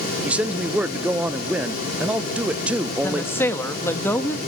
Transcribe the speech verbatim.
He sends me word to go on and win, and I'll do it too, only... Can a sailor let go?